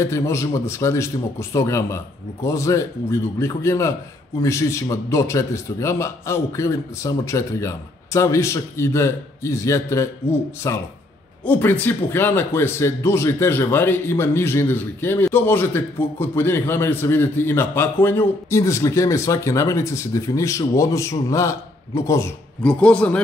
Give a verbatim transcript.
Možemo da skladištimo oko sto grama glukoze u vidu glikogena, u mišićima do četiristo grama, a u krvi samo četiri grama. Sav višak ide iz jetre u salo. U principu hrana koja se duže i teže vari ima niži indeks glikemije. To možete kod pojedinih namirnica vidjeti i na pakovanju. Indeks glikemije svake namirnice se definiše u odnosu na glukozu. Glukoza